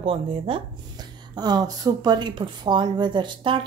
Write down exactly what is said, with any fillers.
బాగుంది కదా సూపర్. ఇప్పుడు ఫాల్ వెదర్ స్టార్ట్